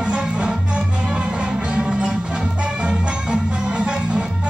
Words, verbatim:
(no speech)